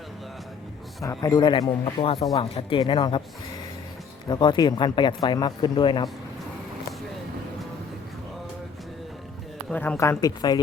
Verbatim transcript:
ให้ดูหลายๆมุมครับเพราะว่าสว่างชัดเจนแน่นอนครับแล้วก็ที่สำคัญประหยัดไฟมากขึ้นด้วยนะครับเมื่อทำการปิดไฟ